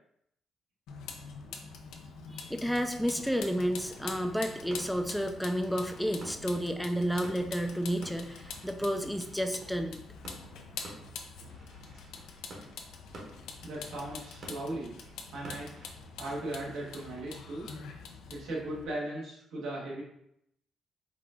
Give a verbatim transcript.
It has mystery elements, uh, but it's also a coming of age story and a love letter to nature. The prose is just stunning. That sounds lovely. I might have to add that to my list too. It's a good balance to the heavy.